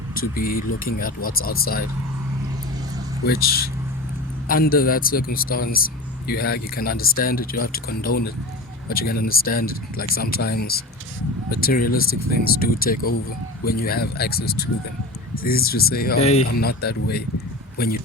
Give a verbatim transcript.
to be looking at what's outside, which under that circumstance you have, you can understand it. You don't have to condone it, but you can understand it. Like sometimes materialistic things do take over when you have access to them. It's easy to say, oh, hey. I'm not that way when you